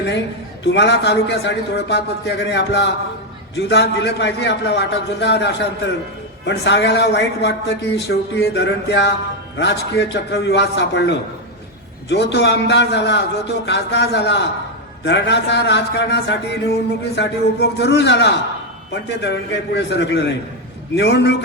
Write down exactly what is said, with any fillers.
नाही, तुम्हाला तालुक्यासाठी थोडंफार प्रत्येकाने आपला जीवदान दिलं पाहिजे, आपला वाटा सुद्धा अशांतर. पण सांगायला वाईट वाटतं की शेवटी हे धरण त्या राजकीय चक्रव्यूहात सापडलं. जो तो आमदार झाला, जो तो खासदार झाला, धरणाचा राजकारणासाठी निवडणुकीसाठी उपयोग जरूर झाला, पण ते धरण काही पुढे सरकलं नाही. निवडणूक